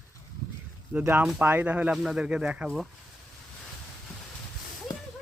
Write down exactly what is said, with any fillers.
যদি আম পাই তাহলে আপনাদেরকে দেখাবো।